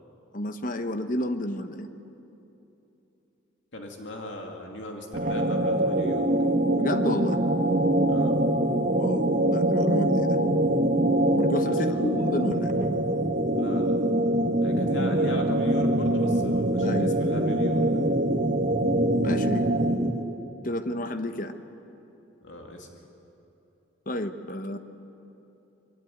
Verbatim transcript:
اما اسمها ايه؟ ولا دي لندن ولا ايه؟ كان اسمها نيو امستردام قبل ما تبقى نيويورك. بجد والله؟ اه واو، لا دي معلومه جديده. ماركوس ريسيتا لندن ولا ايه؟ لا لا هي كانت ليها ليها علاقه بنيويورك برضه، بس مش ايوه الاسم اللي قبل نيويورك. ماشي، كده اتنين واحد ليك يعني. اه اسف. طيب آه،